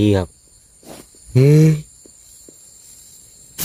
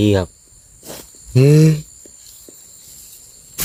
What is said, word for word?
ดีครับ